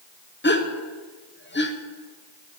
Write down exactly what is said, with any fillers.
(no speech)